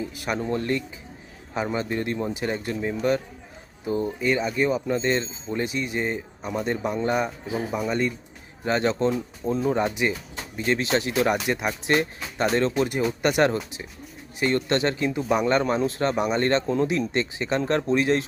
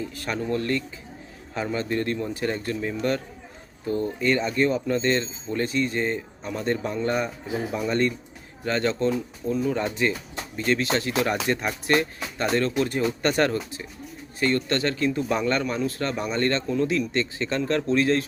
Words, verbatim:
শানু মল্লিক হারমাদ বিরোধী মঞ্চের একজন মেম্বার। তো এর আগেও আপনাদের বলেছি যে আমাদের বাংলা এবং বাঙালিরা যখন অন্য রাজ্যে বিজেপি শাসিত রাজ্যে থাকছে তাদের ওপর যে অত্যাচার হচ্ছে সেই অত্যাচার কিন্তু বাংলার মানুষরা বাঙালিরা কোনো দিন সেখানকার পরিযায়ী